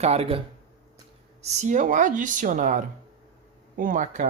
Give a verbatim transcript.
carga. Se eu adicionar uma carga